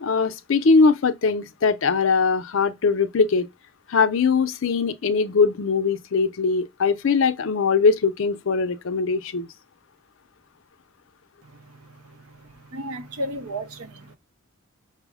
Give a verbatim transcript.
Uh, speaking of uh, things that are uh, hard to replicate, have you seen any good movies lately? I feel like I'm always looking for uh, recommendations. I actually watched an